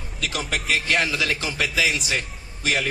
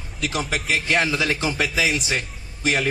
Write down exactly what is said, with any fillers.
di comp- che, che hanno delle competenze qui a livello